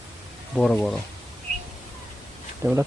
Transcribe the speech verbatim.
বড় বড় এগুলো